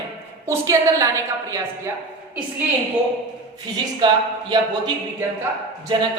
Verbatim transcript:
उसके अंदर लाने का प्रयास किया, इसलिए इनको फिजिक्स का या भौतिक विज्ञान का जनक